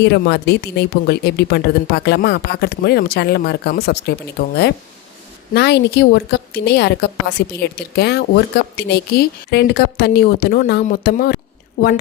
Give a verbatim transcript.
ஈர மாதிரி திணை பொங்கல் எப்படி பண்ணுறதுன்னு பார்க்கலாமா? பார்க்குறதுக்கு முன்னாடி நம்ம சேனலை மறக்காமல் சப்ஸ்கிரைப் பண்ணிக்கோங்க. நான் இன்றைக்கி ஒரு கப் திணை அரை கப் பாசிப்பயிறு எடுத்திருக்கேன். ஒரு கப் திணைக்கு ரெண்டு கப் தண்ணி ஊற்றணும். நான் மொத்தமாக ஒன்றரை